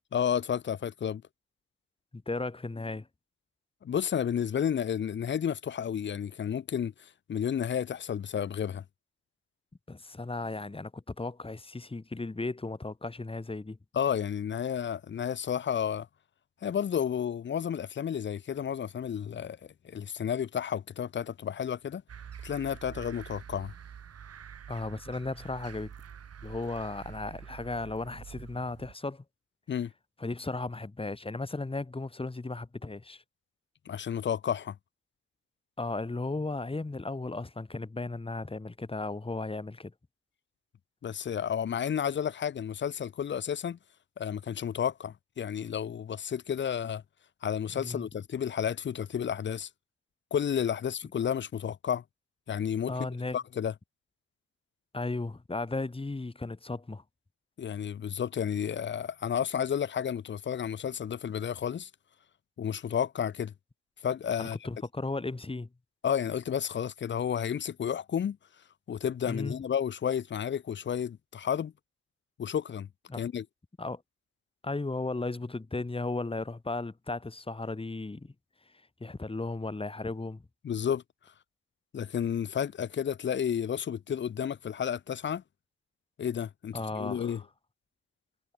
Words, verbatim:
اه، اتفرجت على فايت كلاب. انت ايه رايك في النهايه؟ بص، انا بالنسبه لي الن- النهايه دي مفتوحه قوي، يعني كان ممكن مليون نهايه تحصل بسبب غيرها. بس انا يعني انا كنت اتوقع السيسي يجي لي البيت وما اتوقعش نهايه زي دي. اه، يعني النهايه النهايه الصراحه، هي برضه معظم الافلام اللي زي كده، معظم الافلام ال- السيناريو بتاعها والكتابه بتاعتها بتبقى حلوه كده، بتلاقي النهايه بتاعتها غير متوقعه. اه بس انا النهايه بصراحه عجبتني. اللي هو انا الحاجه لو انا حسيت انها هتحصل امم فدي بصراحه ما احبهاش. يعني مثلا نهايه جيم اوف ثرونز دي ما حبيتهاش. عشان متوقعها. اه اللي هو هي من الاول اصلا كانت باينه انها هتعمل كده او هو هيعمل كده. بس أو مع ان عايز اقول لك حاجه، المسلسل كله اساسا آه، ما كانش متوقع، يعني لو بصيت كده على المسلسل مم. وترتيب الحلقات فيه وترتيب الاحداث، كل الاحداث فيه كلها مش متوقعه. يعني يموت اه نيد النهايه ستارك ده. ايوه الاعداء دي كانت صدمه. يعني بالظبط، يعني آه، انا اصلا عايز اقول لك حاجه، انا كنت بتفرج على المسلسل ده في البدايه خالص ومش متوقع كده انا فجاه. كنت مفكر هو الام سي. اه، يعني قلت بس خلاص كده هو هيمسك ويحكم، وتبدا من امم هنا بقى وشويه معارك وشويه حرب، وشكرا كانك. أو... ايوه هو اللي هيظبط الدنيا، هو اللي هيروح بقى بتاعه الصحراء دي يحتلهم ولا يحاربهم. بالظبط. لكن فجاه كده تلاقي راسه بتطير قدامك في الحلقه التاسعه. ايه ده؟ انتوا اه بتعملوا ايه؟